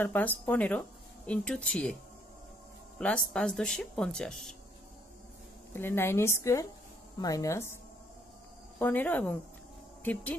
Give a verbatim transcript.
আর পাঁচ পনেরো into three এ plus পাঁচ দশে পঞ্চাশ, তাহলে নাইন এ স্কোয়ার মাইনাস পনেরো এবং ফিফটিন